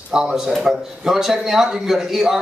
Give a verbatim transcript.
Almost said, but if you want to check me out, you can go to E R